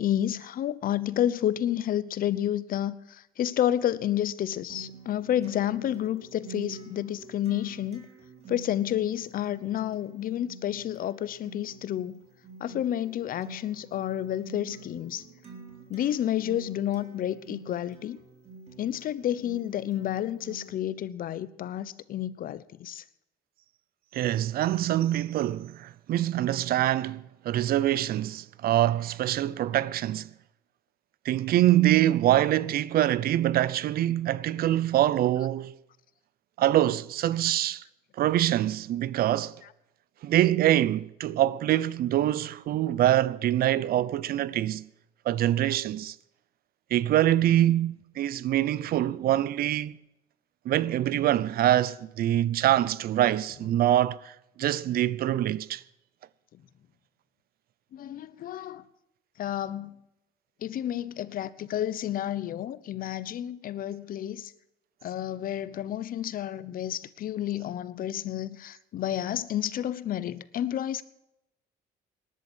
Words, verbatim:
is how Article fourteen helps reduce the historical injustices. Uh, for example, groups that faced the discrimination for centuries are now given special opportunities through affirmative actions or welfare schemes. These measures do not break equality, instead, they heal the imbalances created by past inequalities. Yes, and some people misunderstand reservations or special protections, thinking they violate equality, but actually, Article follows allows such provisions because they aim to uplift those who were denied opportunities for generations. Equality is meaningful only when everyone has the chance to rise, not just the privileged. Um, if you make a practical scenario, imagine a workplace uh, where promotions are based purely on personal bias instead of merit. Employees